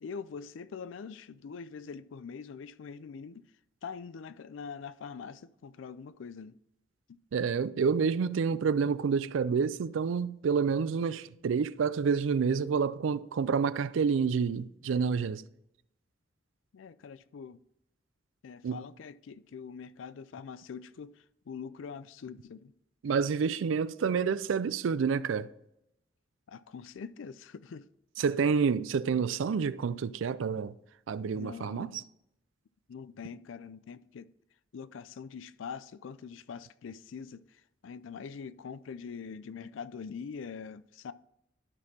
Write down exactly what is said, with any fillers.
Eu, você, pelo menos duas vezes ali por mês, uma vez por mês no mínimo, tá indo na, ca- na, na farmácia comprar alguma coisa, né? É, eu eu mesmo tenho um problema com dor de cabeça, então pelo menos umas três, quatro vezes no mês eu vou lá com- comprar uma cartelinha de, de analgésico. É, cara, tipo, é, falam que, é- que, que o mercado farmacêutico, o lucro é um absurdo, sabe? Mas o investimento também deve ser absurdo, né, cara? Ah, com certeza. Você tem, você tem noção de quanto que é para abrir uma Não, farmácia? não tem, cara, não tem, porque locação de espaço, quanto de espaço que precisa, ainda mais de compra de, de mercadoria, sabe?